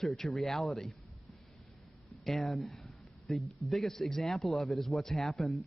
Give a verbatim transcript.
to, to reality. And the biggest example of it is what's happened